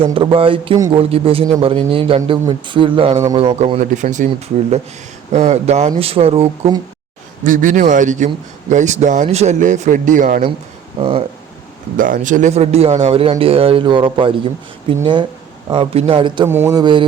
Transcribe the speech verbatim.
Centre ബാക്കും goal കീപ്പേഴ്സിൻ്റെ പറഞ്ഞു. ഇനി രണ്ട് മിഡ്ഫീൽഡിലാണ് നമ്മൾ നോക്കാൻ പോകുന്നത്, ഡിഫൻസീവ് മിഡ്ഫീൽഡ്. ദാനുഷ് ഫറൂഖും വിപിനും ആയിരിക്കും ഗൈസ്. ദാനുഷ് അല്ലേ ഫ്രെഡി കാണും, ദാനുഷ് അല്ലേ ഫ്രെഡി കാണും, അവർ രണ്ട് ആയാലും ഉറപ്പായിരിക്കും. പിന്നെ പിന്നെ അടുത്ത മൂന്ന് പേര്